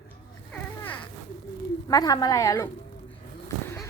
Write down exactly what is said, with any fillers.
มาทำอะไรอะลูก